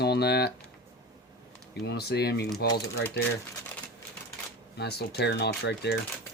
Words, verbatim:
on that. You want to see them, you can pause it right there. Nice little tear notch right there.